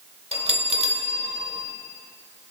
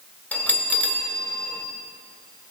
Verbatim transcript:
(no speech)